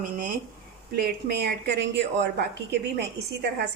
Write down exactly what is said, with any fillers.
इन्हें प्लेट में ऐड करेंगे और बाकी के भी मैं इसी तरह से